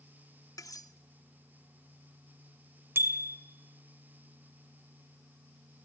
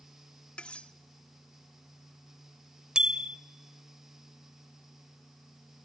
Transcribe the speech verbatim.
(no speech)